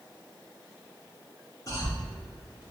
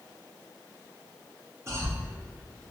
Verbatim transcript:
(no speech)